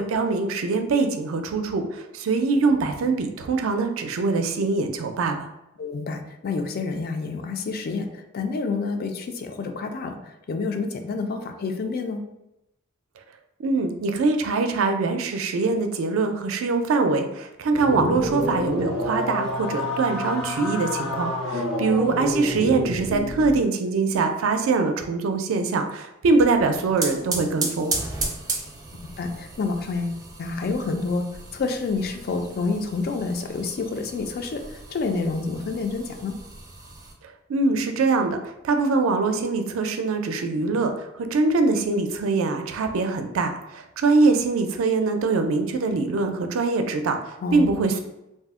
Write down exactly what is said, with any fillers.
标明实验背景和出处，随意用百分比，通常呢只是为了吸引眼球罢了。明白。那有些人呀引用阿西实验，但内容呢被曲解或者夸大了，有没有什么简单的方法可以分辨呢？嗯，你可以查一查原始实验的结论和适用范围，看看网络说法有没有夸大或者断章取义的情况。比如阿西实验只是在特定情境下发现了重纵现象，并不代表所有人都会跟风。哎，那网上呀还有很多测试你是否容易从众的小游戏或者心理测试，这类内容怎么分辨真假呢？嗯，是这样的，大部分网络心理测试呢只是娱乐，和真正的心理测验啊差别很大。专业心理测验呢都有明确的理论和专业指导，并不哦，会